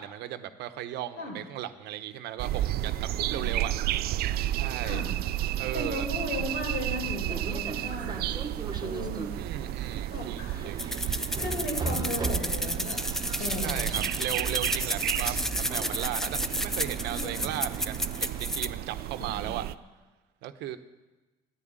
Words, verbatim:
มันก็จะแบบค่อยๆย่องไปข้างหลังอะไรอย่างงี้ใช่ไหมแล้วก็คงจะตะคุบเร็วๆอ่ะใช่เออใช่ครับเร็วเร็วจริงแหละผมว่าถ้าแมวมันล่านะแต่ไม่เคยเห็นแมวตัวเองล่าเหมือนกันเห็นจริงๆมันจับเข้ามาแล้วอ่ะแล้วคือ